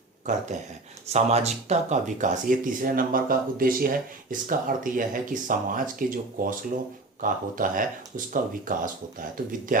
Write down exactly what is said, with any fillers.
कहते हैं। सामाजिकता का विकास ये तीसरे नंबर का उद्देश्य है। इसका अर्थ यह है कि समाज के जो कौशलों का होता है उसका विकास होता है। तो विद्या